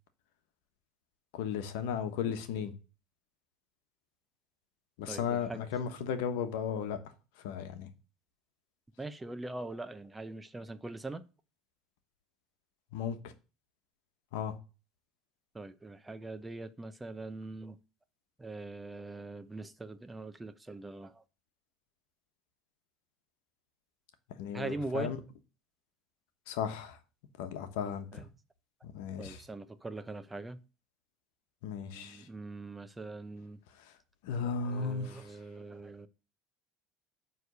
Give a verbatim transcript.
كل سنة أو كل سنين. بس طيب أنا أنا الحج. كان المفروض أجاوب بقى أو لأ، فيعني ماشي، قول لي اه ولا يعني عادي، مش مثلا كل سنة. ممكن. اه. طيب الحاجة ديت مثلا آه بنستخدم، انا قلت لك السؤال ده. الحاجة دي يعني موبايل. فاهم. صح، طلعتها انت. طيب طيب ماشي. استنى افكر لك انا في حاجة. ماشي. م- مثلا آه، آه